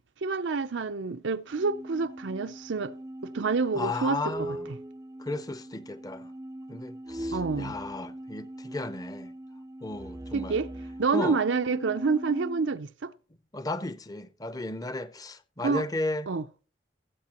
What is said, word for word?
히말라야 산을 구석구석 다녔으면 다녀보고 좋았을 것 같아. 그랬을 수도 있겠다. 근데 어. 야, 되게 특이하네. 오, 정말. 특이해? 너는 어, 만약에 그런 상상 해본 적 있어? 어, 나도 있지. 나도 옛날에 어, 만약에 어.